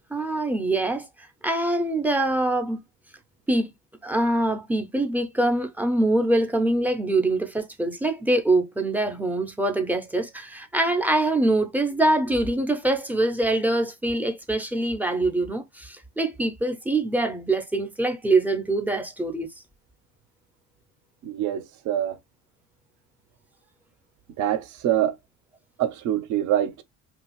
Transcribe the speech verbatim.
Ah, yes, and um, peop uh, people become uh, more welcoming like during the festivals. Like they open their homes for the guests, and I have noticed that during the festivals, elders feel especially valued. You know, like people seek their blessings, like listen to their stories. Yes, uh, that's uh, absolutely right.